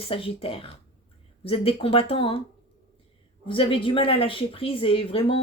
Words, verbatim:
Sagittaire. Vous êtes des combattants, hein. Vous avez du mal à lâcher prise et vraiment